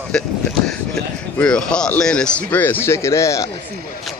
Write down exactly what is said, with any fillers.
We're at Heartland Express. Check it out.